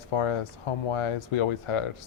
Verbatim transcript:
As far as home-wise, we always had